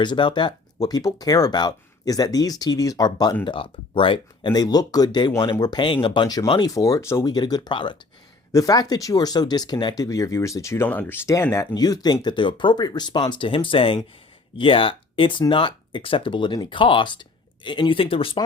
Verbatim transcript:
about that. What people care about is that these T Vs are buttoned up, right? And they look good day one, and we're paying a bunch of money for it, so we get a good product. The fact that you are so disconnected with your viewers that you don't understand that, and you think that the appropriate response to him saying, yeah, it's not acceptable at any cost, and you think the response